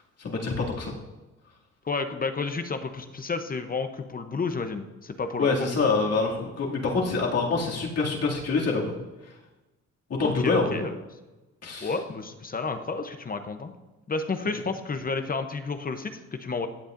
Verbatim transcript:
Ça m'attire pas tant que ça. Ouais, bah, Corée du Sud, c'est un peu plus spécial, c'est vraiment que pour le boulot, j'imagine. C'est pas pour le Ouais, c'est ça. vacances. euh, alors, mais par contre, c'est apparemment, c'est super, super sécurisé là-bas. Autant que Ok, Dubaï, ok. hein. Ouais, mais c- ça a l'air incroyable ce que tu me racontes, hein. Bah, ce qu'on fait, je pense que je vais aller faire un petit tour sur le site que tu m'envoies.